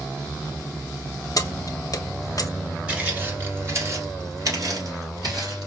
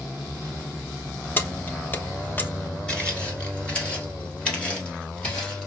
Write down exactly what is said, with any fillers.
(no speech)